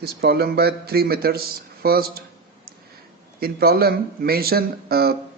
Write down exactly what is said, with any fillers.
this problem by three methods. First, in problem mention uh,